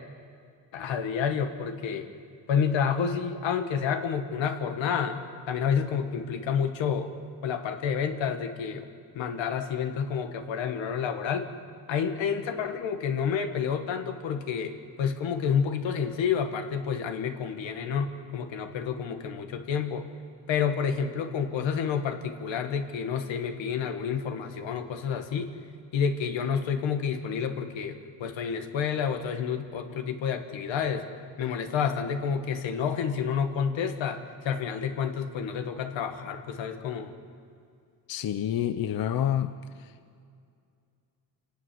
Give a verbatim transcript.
a diario, porque pues mi trabajo sí, aunque sea como que una jornada, también a veces como que implica mucho pues la parte de ventas, de que mandar así ventas como que fuera de mi horario laboral. Ahí en esa parte como que no me peleo tanto porque pues como que es un poquito sencillo, aparte pues a mí me conviene, ¿no? Como que no pierdo como que mucho tiempo. Pero por ejemplo con cosas en lo particular de que no sé, me piden alguna información o cosas así y de que yo no estoy como que disponible porque pues estoy en la escuela o estoy haciendo otro tipo de actividades, me molesta bastante como que se enojen si uno no contesta, si al final de cuentas pues no te toca trabajar, pues sabes cómo. Sí, y luego